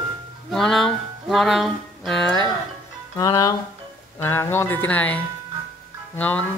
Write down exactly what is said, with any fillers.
Ngon không? Ngon không? Đấy. Ngon không? À, ngon thì thế này. Ngon.